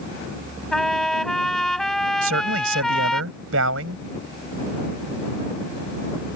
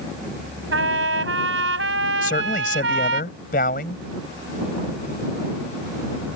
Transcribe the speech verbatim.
"Certainly," said the other, bowing.